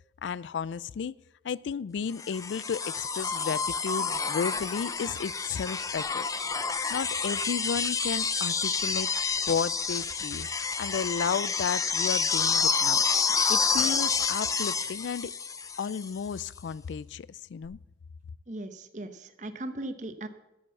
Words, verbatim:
And honestly, I think being able to express gratitude verbally is itself a gift. Not everyone can articulate what they feel, and I love that we are doing it now. It feels uplifting and almost contagious, you know. Yes, yes, I completely. Uh,